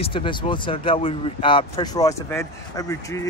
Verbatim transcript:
Eastern Miss World Centre with uh, pressurised event and reduce